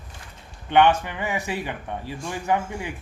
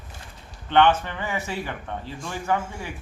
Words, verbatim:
Class में मैं ऐसे ही करता। ये दो एग्जाम के लिए